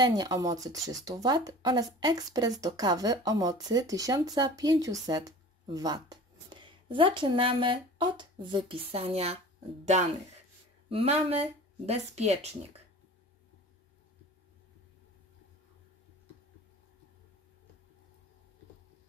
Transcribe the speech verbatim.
o mocy trzysta watów oraz ekspres do kawy o mocy tysiąc pięćset watów. Zaczynamy od wypisania danych. Mamy bezpiecznik.